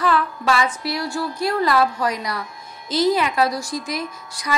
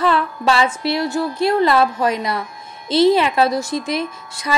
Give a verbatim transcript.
বাজপেয় যজ্ঞেও লাভ হয় না। এই একাদশীতে